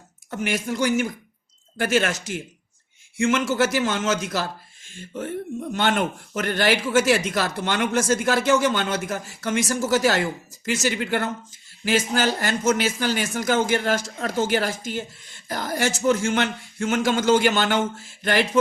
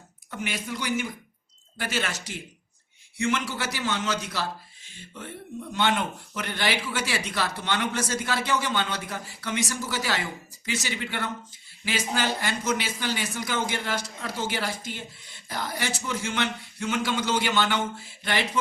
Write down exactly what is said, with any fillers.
अब नेशनल को हिंदी में कहते राष्ट्रीय, ह्यूमन को कहते मानवाधिकार, मानव, और राइट को कहते अधिकार। तो मानव प्लस अधिकार क्या हो गया? मानवाधिकार। कमीशन को कहते आयोग। फिर से रिपीट कर रहा हूँ, national, N for national, national का हो गया राष्ट्र, अर्थ हो गया राष्ट्रीय, एच फॉर ह्यूमन, ह्यूमन का मतलब हो गया मानव, राइट फॉर